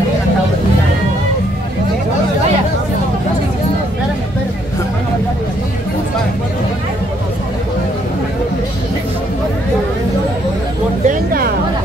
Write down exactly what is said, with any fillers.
Venga.